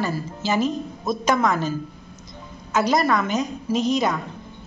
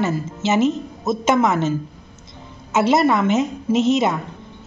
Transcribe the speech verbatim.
आनंद यानी उत्तम आनंद। अगला नाम है निहिरा